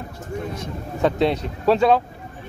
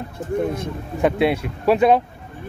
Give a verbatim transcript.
सत्याऐंशी. कोणचं गाव?